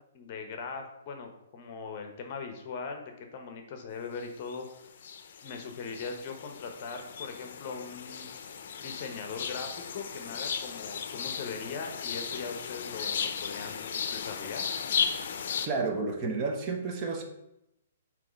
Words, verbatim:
de graf, bueno, como el tema visual, de qué tan bonita se debe ver y todo, ¿me sugerirías yo contratar, por ejemplo, un diseñador gráfico que me haga como cómo se vería y eso ya ustedes lo, lo podrían desarrollar? Claro, por lo general siempre se hace